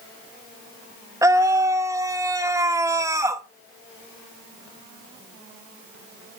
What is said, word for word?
(no speech)